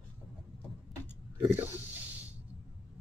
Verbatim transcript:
Here we go.